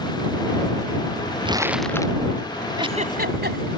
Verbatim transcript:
(no speech)